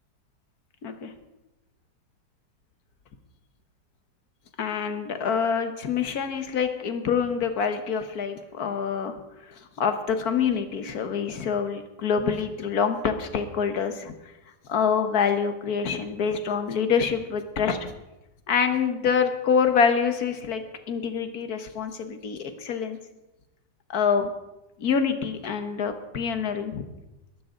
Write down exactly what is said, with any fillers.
Okay. And uh, its mission is like improving the quality of life uh, of the communities we serve globally through long-term stakeholders uh, value creation based on leadership with trust, and their core values is like integrity, responsibility, excellence, uh, unity, and uh, pioneering.